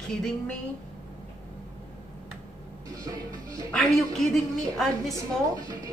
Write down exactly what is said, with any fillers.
kidding me? Are you kidding me, Agnes Mo?